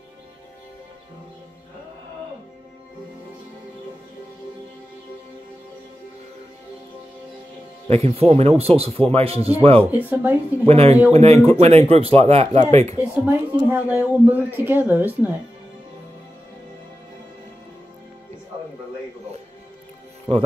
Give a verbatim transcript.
They can form in all sorts of formations yes, as well. It's amazing when they're in, when they're in, when they're in groups like that, that yeah, big. It's amazing how they all move together, isn't it? It's unbelievable.